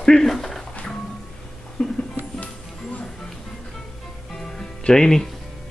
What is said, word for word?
Janie.